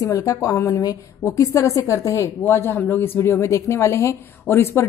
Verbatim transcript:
decimal का common में वो किस तरह से करते हैं वो आज हम लोग इस वीडियो में देखने वाले हैं और इस पर